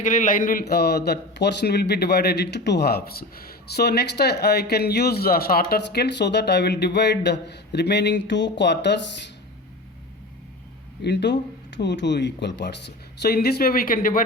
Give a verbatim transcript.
line will uh, that portion will be divided into two halves. So next I, I can use a shorter scale, so that I will divide remaining two quarters into two two equal parts. So in this way we can divide